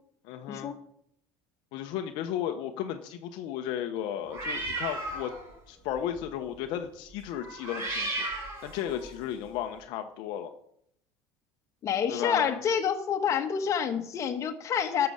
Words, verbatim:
你说。嗯哼。我就说你别说我，我根本记不住这个，就你看我玩过一次之后，我对它的机制记得很清楚，但这个其实已经忘得差不多了，没事儿，对吧？这个复盘不需要你记，你就看一下。